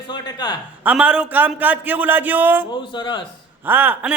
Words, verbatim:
સો ટકા. અમારું કામકાજ કેવું લાગ્યું? બહુ સરસ. હા, અને